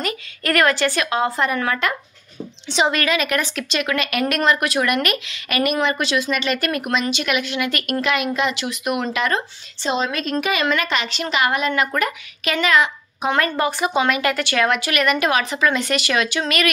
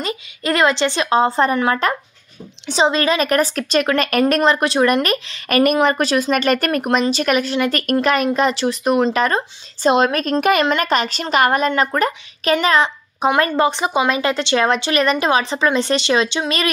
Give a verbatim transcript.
ఇది వచ్చేసి ఆఫర్ అన్నమాట. సో వీడియోని ఎక్కడ స్కిప్ చేయకుండా ఎండింగ్ వరకు చూడండి. ఎండింగ్ వరకు చూసినట్లయితే మీకు మంచి కలెక్షన్ అయితే ఇంకా ఇంకా చూస్తూ ఉంటారు. సో మీకు ఇంకా ఏమైనా కలెక్షన్ కావాలన్నా కూడా కింద కామెంట్ బాక్స్లో కామెంట్ అయితే చేయవచ్చు, లేదంటే వాట్సాప్లో మెసేజ్ చేయవచ్చు. మీరు